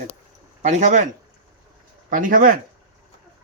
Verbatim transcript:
পানি খাবেন? পানি খাবেন?